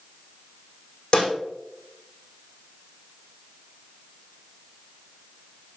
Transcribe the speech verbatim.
(no speech)